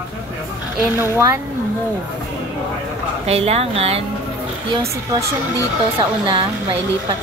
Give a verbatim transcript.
in one move. Kailangan yung sitwasyon dito sa una, mailipat